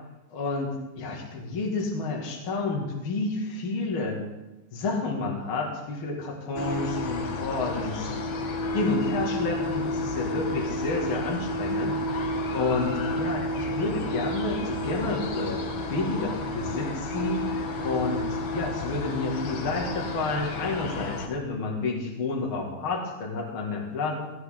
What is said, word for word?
Und ja, ich bin jedes Mal erstaunt, wie viele Sachen man hat, wie viele Kartons und oh, dieses Hin und Herschleppen, das ist ja wirklich sehr, sehr anstrengend. Und ja, ich würde gerne generell weniger besitzen und ja, es würde mir viel leichter fallen. Einerseits, ne, wenn man wenig Wohnraum hat, dann hat man mehr Platz.